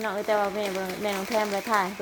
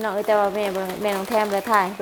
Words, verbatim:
น้องเอ้ยแต่ว่าแม่แม่น้องแทมเลยถ่าย